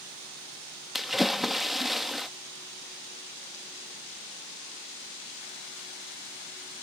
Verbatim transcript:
(no speech)